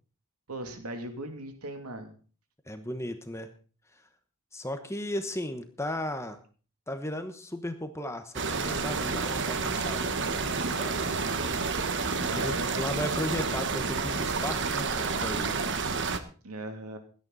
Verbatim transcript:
Pô, cidade bonita, hein, mano? É bonito, né? Só que, assim, tá, tá virando superpopulação, assim, sabe? Lá vai projetar para ter muitos parques, né? Aham.